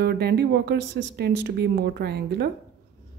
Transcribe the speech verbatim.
So Dandy Walker's tends to be more triangular.